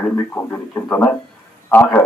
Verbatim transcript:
எழுந்திக் கொண்டிருக்கின்றன. ஆக